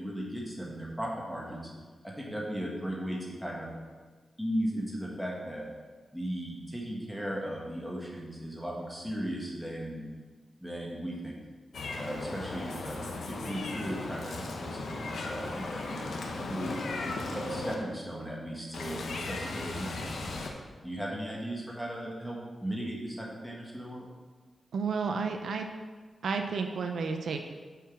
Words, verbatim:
really gets them their profit margins, I think that'd be a great way to kind of ease into the fact that the taking care of the oceans is a lot more serious than than we think, uh, especially uh, if we really try to uh, a stepping stone at least. Do you have any ideas for how to help mitigate this type of damage to the world? Well, I I I think one way to take